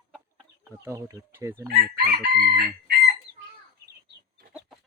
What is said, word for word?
आता हो ठेचे नाही खाद तुम्ही